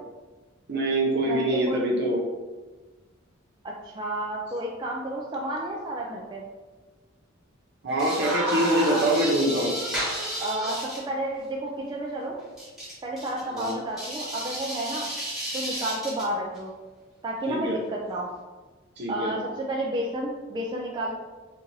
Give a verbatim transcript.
नहीं, कोई भी नहीं है तभी तो। अच्छा तो एक काम करो, सामान है सारा घर पे। हाँ, क्या क्या चीज मुझे बताओ, मैं ढूंढता हूँ। आ, सबसे पहले देखो किचन में चलो। पहले सारा सामान हाँ। बताती हूँ, अगर वो है ना तो निकाल के बाहर रख दो, ताकि ना ठीक फिर है। दिक्कत ना हो। ठीक है। आ, सबसे पहले बेसन, बेसन निकालो।